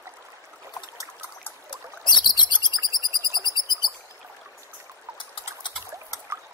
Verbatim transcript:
(no speech)